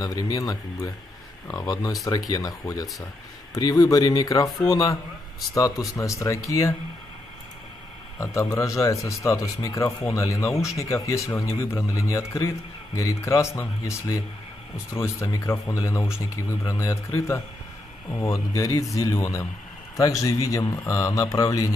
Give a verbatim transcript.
одновременно как бы в одной строке находятся. При выборе микрофона в статусной строке отображается статус микрофона или наушников. Если он не выбран или не открыт, горит красным. Если устройство, микрофон или наушники выбраны и открыто, вот, горит зеленым. Также видим направление